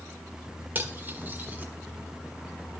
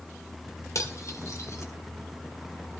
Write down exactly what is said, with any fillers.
(no speech)